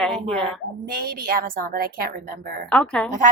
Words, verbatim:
Okay, yeah. Maybe Amazon, but I can't remember. Okay. I've had